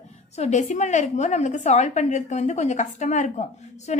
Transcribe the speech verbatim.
So டெசிமலில் இருக்கும்போது நம்மளுக்கு solve பண்ணுறதுக்கு வந்து கொஞ்சம் கஷ்டமாக இருக்கும். ஸோ